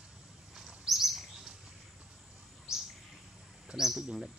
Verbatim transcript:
Con em thích dùng lệnh